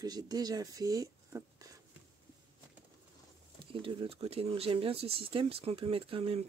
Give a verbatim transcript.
que j'ai déjà fait. Hop. Et de l'autre côté, donc j'aime bien ce système parce qu'on peut mettre quand même